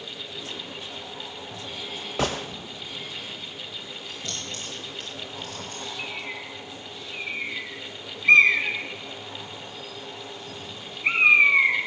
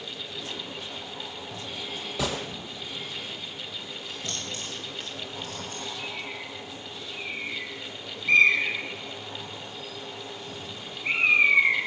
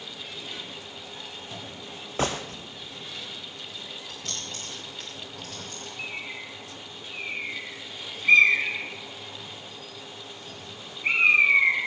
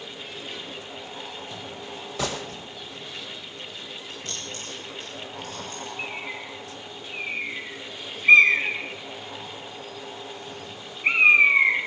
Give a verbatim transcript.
(no speech)